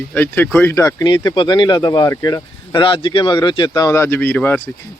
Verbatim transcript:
ਇੱਥੇ ਕੋਈ ਡੱਕ ਨਹੀਂ, ਇੱਥੇ ਪਤਾ ਨਹੀਂ ਲੱਗਦਾ ਵਾਰ ਕਿਹੜਾ। ਰੱਜ ਕੇ ਮਗਰੋਂ ਚੇਤਾ ਆਉਂਦਾ ਅੱਜ ਵੀਰਵਾਰ ਸੀ।